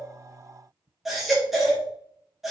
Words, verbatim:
(no speech)